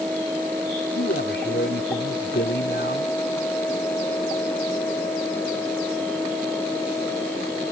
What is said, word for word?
You ever hear anything, Billy now?